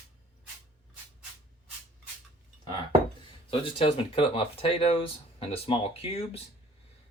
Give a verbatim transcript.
All right, so it just tells me to cut up my potatoes into small cubes.